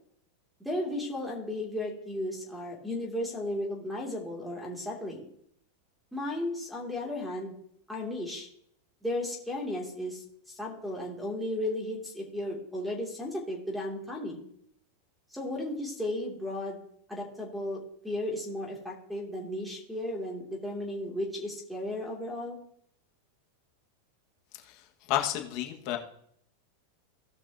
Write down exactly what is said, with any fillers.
Their visual and behavior cues are universally recognizable or unsettling. Mimes, on the other hand, are niche. Their scariness is subtle and only really hits if you're already sensitive to the uncanny. So, wouldn't you say broad, adaptable fear is more effective than niche fear when determining which is scarier overall? Possibly, but